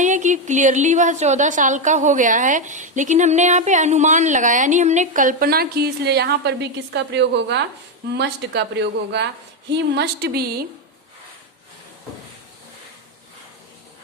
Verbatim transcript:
है कि क्लियरली वह चौदह साल का हो गया है, लेकिन हमने यहाँ पे अनुमान लगाया, यानी हमने कल्पना की, इसलिए यहाँ पर भी किसका प्रयोग होगा, मस्ट का प्रयोग होगा। He must be